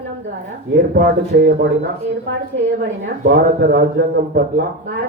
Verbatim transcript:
ద్వారా ఏర్పాటు చేయబడిన ఏర్పాటు చేయబడిన భారత రాజ్యాంగం పట్ల